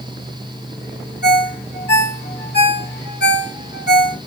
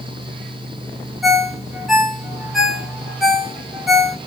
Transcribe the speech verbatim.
(no speech)